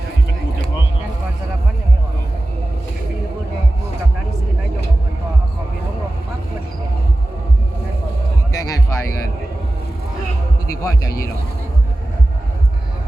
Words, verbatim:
มันอูดเฉพาะกันก่อนสารพัดยังไม่ออกซื้อพูดเลยพูดกับนั้นซื้อนายกมันก็เอาของไปลงรถปั๊บมันแจ้งให้ไฟกันผู้ที่พ่อใจยีหรอก